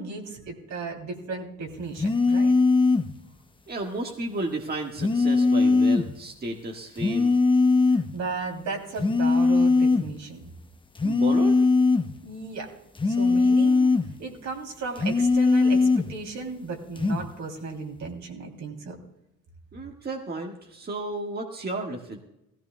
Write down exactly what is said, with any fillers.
gives it a different definition, right? Yeah, most people define success by wealth, status, fame. But that's a borrowed definition. Borrowed? Yeah. So, meaning it comes from external expectation but not personal intention, I think so. Hmm, fair point. So, what's your defi-